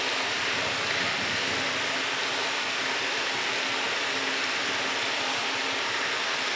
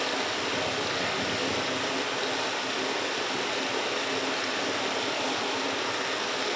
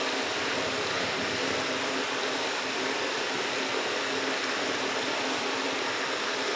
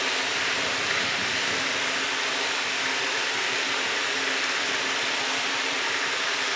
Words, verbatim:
(no speech)